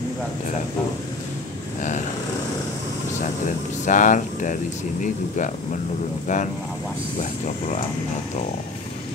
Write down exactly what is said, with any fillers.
ratusan tahun. Nah, pesantren besar dari sini juga menurunkan Mbah Cokro Aminoto.